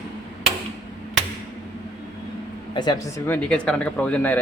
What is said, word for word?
ऐसे M C सी में leakage current का प्रोविजन नहीं